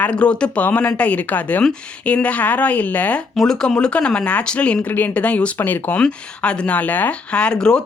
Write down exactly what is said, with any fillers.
Hair growth பெர்மனண்ட்டாக இருக்காது. இந்த hair ஆயிலில் முழுக்க முழுக்க நம்ம நேச்சுரல் இன்க்ரீடியன்ட் தான் யூஸ் பண்ணியிருக்கோம். அதனால ஹேர் க்ரோத்